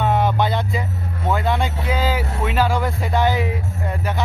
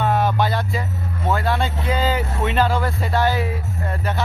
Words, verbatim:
বাজাচ্ছে। ময়দানে কে উইনার হবে সেটাই দেখা।